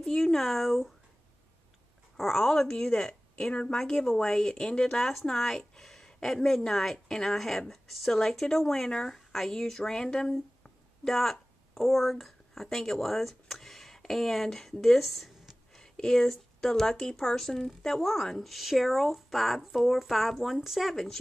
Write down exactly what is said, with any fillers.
you know, or all of you that entered my giveaway, it ended last night at midnight, and I have selected a winner. I used random dot org, I think it was, and this is the lucky person that won, Cheryl five four five one seven.